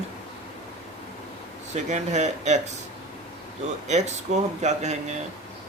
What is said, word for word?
second है x, तो x को हम क्या कहेंगे,